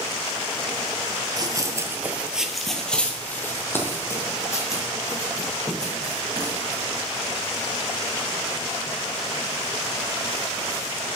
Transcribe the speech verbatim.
(no speech)